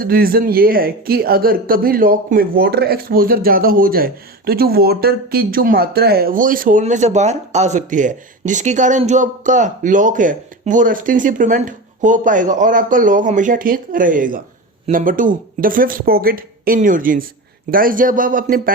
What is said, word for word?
Reason ये है कि अगर कभी लॉक में वाटर एक्सपोजर ज़्यादा हो जाए तो जो वाटर की जो मात्रा है वो इस होल में से बाहर आ सकती है, जिसके कारण जो आपका लॉक है वो रस्टिंग से प्रिवेंट हो पाएगा और आपका लॉक हमेशा ठीक रहेगा। Number two, the fifth pocket in your jeans. Guys, जब आप अपने